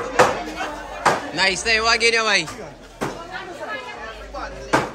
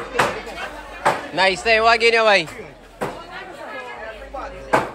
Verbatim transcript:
Nice, tayo wagin niya, bay.